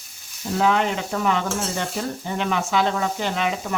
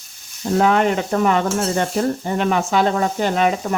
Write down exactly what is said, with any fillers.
എല്ലായിടത്തും ആകുന്ന വിധത്തിൽ അതിൻ്റെ മസാലകളൊക്കെ എല്ലായിടത്തും